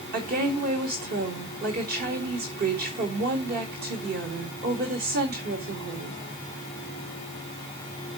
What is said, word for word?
A gangway was thrown, like a Chinese bridge, from one deck to the other, over the center of the hold.